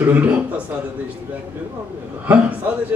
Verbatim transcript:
Hatta sadece işte belki anlıyorum. Ha? Sadece